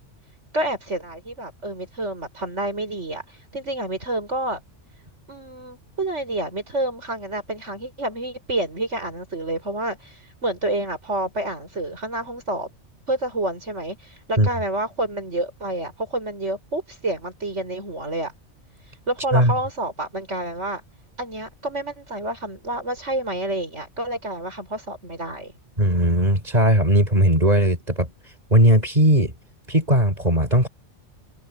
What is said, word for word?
ก็แอบเสียดายที่แบบ เออ midterm อะทำได้ไม่ดีอะ จริง ๆ อะ midterm ก็ อืม พูดยังไงดีอะ midterm ครั้งนั้นน่ะเป็นครั้งที่ทำให้พี่เปลี่ยนวิธีการอ่านหนังสือเลย เพราะว่าเหมือนตัวเองอะพอไปอ่านหนังสือข้างหน้าห้องสอบเพื่อจะทวน ใช่ไหม แล้วกลายเป็นว่าคนมันเยอะไปอะ พอคนมันเยอะปุ๊บ เสียงมันตีกันในหัวเลยอะ แล้วพอใชเราเข้าห้อ่ งสอบอะมันกลายเป็นว่า อันเนี้ยก็ไม่มั่นใจว่าทำ ว่า ว่าใช่ไหม อะไรอย่างเงี้ย ก็เลยกลายเป็นว่าทำข้อสอบไม่ได้ อืม ใช่ครับ อันนี้ผมเห็นด้วยเลย แต่แบบวันเนี้ยพี่ พี่กวางผมอะต้อง